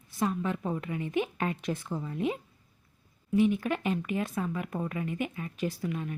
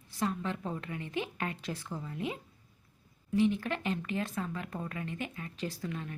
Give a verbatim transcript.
Sambar powder అనేది add చేసుకోవాలి. నేను ఇక్కడ ఎంటీఆర్ సాంబార్ పౌడర్ అనేది యాడ్ చేస్తున్నానండి.